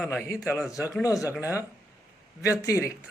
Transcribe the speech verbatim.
नाही, त्याला जगणं जगण्या व्यतिरिक्त